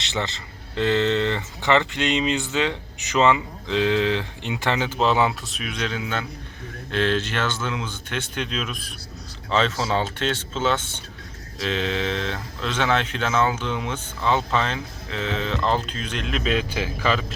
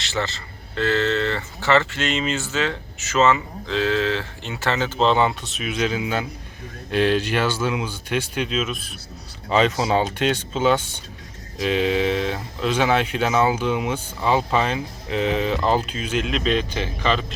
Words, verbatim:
Arkadaşlar e, CarPlay'imizde şu an e, internet bağlantısı üzerinden e, cihazlarımızı test ediyoruz. iPhone altı S Plus, e, Özen iFi'den aldığımız Alpine e, altı yüz elli B T CarPlay